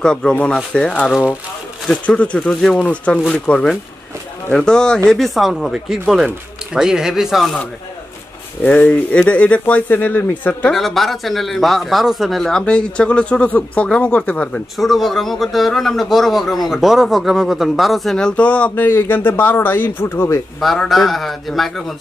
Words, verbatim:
ভ্রমণ আছে আরো যে ছোট ছোট যে অনুষ্ঠানগুলি করবেন এটা তো হেভি সাউন্ড হবে কি বলেন ভাই হেভি সাউন্ড হবে এই এটা এটা কয় চ্যানেলের মিক্সারটা এটা হলো বারো চ্যানেলের মিক্সার বারো চ্যানেলে আপনি ইচ্ছা করলে ছোট প্রোগ্রামও করতে পারবেন ছোট প্রোগ্রামও করতে পারবেন আপনি বড় প্রোগ্রামও করতে বড় প্রোগ্রামও করতে বারো চ্যানেল তো আপনি এইখানতে বারোটা ইনপুট হবে বারোটা যে মাইক্রোফোন